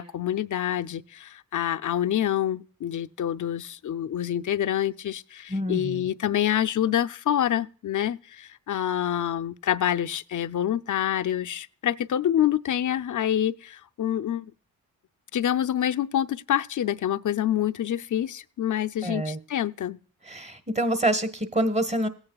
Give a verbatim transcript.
a comunidade, a a união de todos o os integrantes, e Uhum. também a ajuda fora, né, hã, trabalhos, eh, voluntários, para que todo mundo tenha aí um um digamos, um mesmo ponto de partida, que é uma coisa muito difícil, mas a gente É. tenta. Então você acha que quando você não